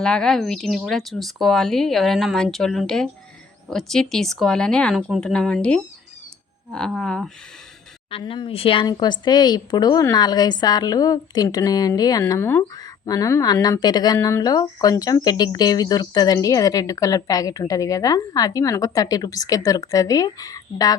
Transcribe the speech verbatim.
అలాగా వీటిని కూడా చూసుకోవాలి. ఎవరైనా మంచోళ్ళు ఉంటే వచ్చి తీసుకోవాలని అనుకుంటున్నామండి. అన్నం విషయానికి వస్తే ఇప్పుడు నాలుగైదు సార్లు తింటున్నాయండి అన్నము. మనం అన్నం పెరుగన్నంలో కొంచెం పెద్ద గ్రేవీ దొరుకుతుందండి. అది రెడ్ కలర్ ప్యాకెట్ ఉంటుంది కదా, అది మనకు థర్టీ రూపీస్కే దొరుకుతుంది. డాక్